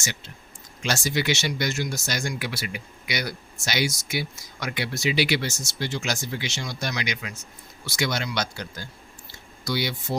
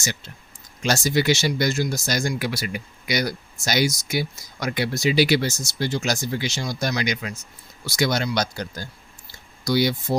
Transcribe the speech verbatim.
Accept classification based on the size and capacity, के size के और कैपेसिटी के बेसिस पे जो क्लासिफिकेशन होता है माय डियर फ्रेंड्स, उसके बारे में बात करते हैं। तो ये फोर